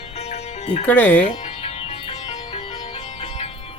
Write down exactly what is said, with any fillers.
ఇక్కడే